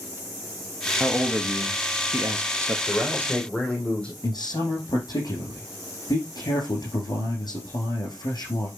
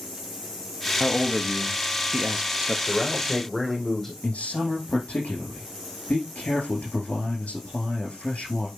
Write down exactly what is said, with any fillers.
How old are you? He asked. The rattlesnake rarely moves. In summer particularly. Be careful to provide a supply of fresh water.